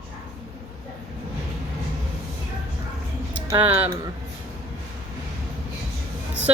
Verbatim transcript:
Um,